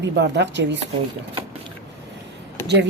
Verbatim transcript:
Bir bardak ceviz koydum. Ceviz